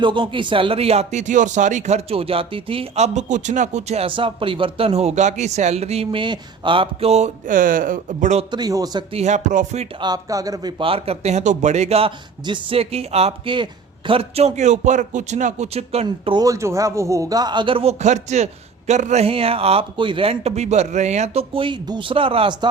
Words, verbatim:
लोगों की सैलरी आती थी और सारी खर्च हो जाती थी। अब कुछ ना कुछ ऐसा परिवर्तन होगा कि सैलरी में आपको बढ़ोतरी हो सकती है। प्रॉफिट आपका अगर व्यापार करते हैं तो बढ़ेगा, जिससे कि आपके खर्चों के ऊपर कुछ ना कुछ कंट्रोल जो है वो होगा। अगर वो खर्च कर रहे हैं, आप कोई रेंट भी भर रहे हैं, तो कोई दूसरा रास्ता